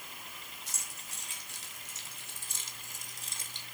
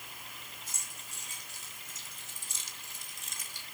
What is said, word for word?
(no speech)